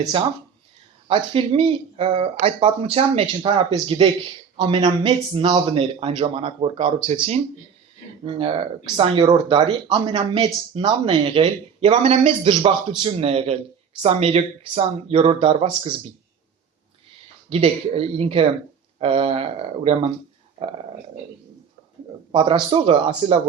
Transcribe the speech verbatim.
Այդ ֆիլմի այդ պատմության մեջ ընդհանրապես գիտեք ամենամեծ նավն էր այն ժամանակ որ կառուցեցին քսաներորդ դարի ամենամեծ նավն է եղել եւ ամենամեծ դժբախտությունն է եղել քսաներորդ դարվա սկզբին։ Գիտեք ինքը ուրեմն պատրաստողը ասել է